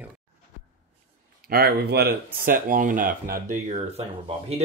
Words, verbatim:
All right, we've let it set long enough. Now do your thingamabob. He